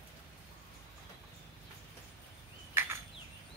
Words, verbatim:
(no speech)